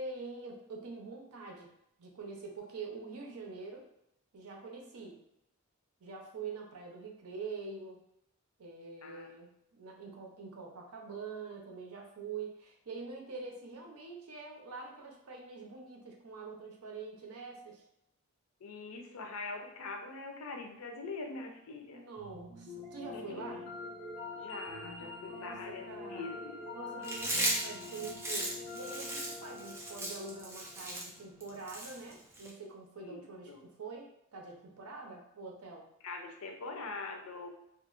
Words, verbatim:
Eu tenho vontade de conhecer, porque o Rio de Janeiro já conheci. Já fui na Praia do Recreio, é, na, em, em Copacabana também já fui. E aí meu interesse realmente é lá naquelas prainhas bonitas com água transparente, nessas. Isso, Arraial do Cabo é o Caribe brasileiro, minha filha. Nossa, tu já foi lá? Já, já fui várias vezes. Nossa, eu tenho vontade de conhecer. E aí a gente faz, a gente pode alugar uma casa de temporada, né? Não sei como foi da última vez que tu foi. Casa de temporada ou hotel? Casa de temporada.